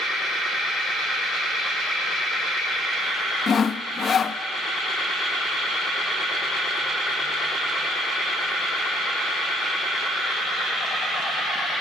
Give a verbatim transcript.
(no speech)